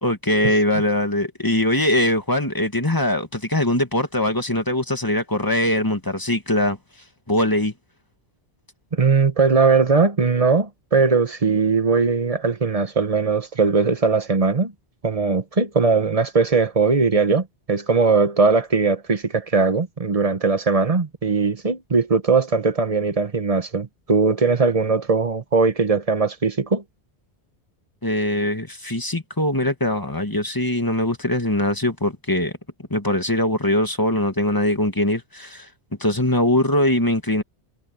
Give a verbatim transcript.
Ok, vale, vale. Y oye, eh, Juan, eh, ¿tienes a- practicas algún deporte o algo si no te gusta salir a correr, montar cicla, vóley? Mm, pues la verdad, no, pero sí voy al gimnasio al menos tres veces a la semana, como, sí, como una especie de hobby, diría yo. Es como toda la actividad física que hago durante la semana y sí, disfruto bastante también ir al gimnasio. ¿Tú tienes algún otro hobby que ya sea más físico? Eh, físico, mira que ah, yo sí no me gusta ir al gimnasio porque me parece ir aburrido solo, no tengo nadie con quien ir. Entonces me aburro y me inclino.